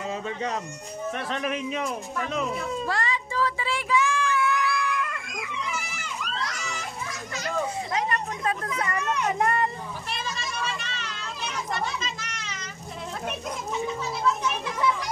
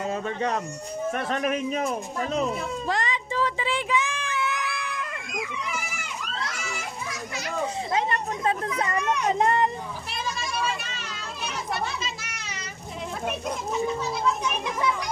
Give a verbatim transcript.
Welcome. Sasaluhin nyo. Salo. One, two, three, go! Ay, napunta dun sa ano, kanal. Okay, magagawa na. Okay, magagawa na.